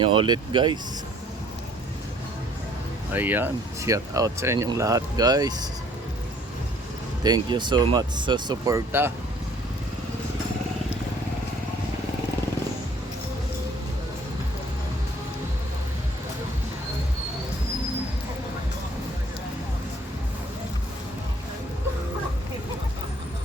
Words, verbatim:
Ulit guys. Ayan, shout out sa inyong lahat guys. Thank you so much sa suporta.